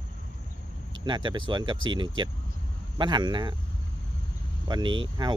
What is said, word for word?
น่าจะไปสวนกับสี่หนึ่งเจ็ดบ้านหันนะฮะวันนี้ห้า